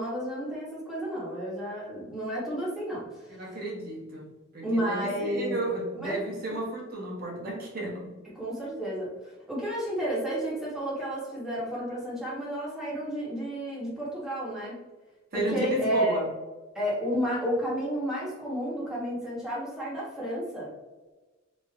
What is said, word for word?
Nova já não tem essas coisas, não. Eu já, não é tudo assim, não. Eu não acredito. Porque deve ser, Mas, mas deve ser uma fortuna uma porta daquela. com certeza. O que eu acho interessante é que você falou que elas fizeram, foram para Santiago, mas elas saíram de, de, de Portugal, né? Saíram Porque de Lisboa. é, é, o, ma- o caminho mais comum do caminho de Santiago sai da França.